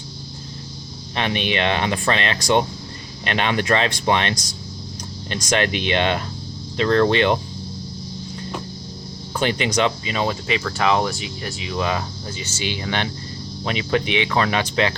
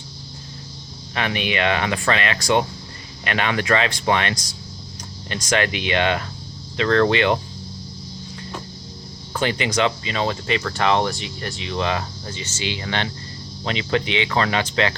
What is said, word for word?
on the uh, on the front axle and on the drive splines inside the uh, the rear wheel. Clean things up, you know, with the paper towel as you as you uh, as you see, and then when you put the Acorn nuts back